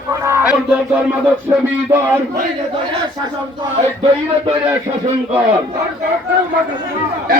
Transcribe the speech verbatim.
মাদক সেবী দল শাসন কর।